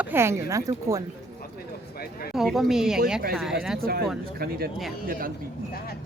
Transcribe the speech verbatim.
แพงอยู่นะทุกคนเขาก็มีอย่างเงี้ยขายนะทุกคนเนี่ย